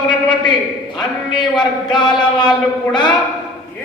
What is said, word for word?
అన్ని వర్గాల వాళ్ళు కూడా